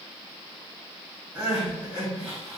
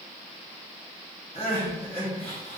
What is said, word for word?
(no speech)